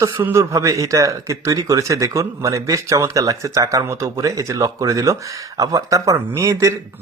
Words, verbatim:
সুন্দরভাবে এটাকে তৈরি করেছে দেখুন, মানে বেশ চমৎকার লাগছে। চাকার মতো উপরে এই যে লক করে দিল। আবার তারপর মেয়েদের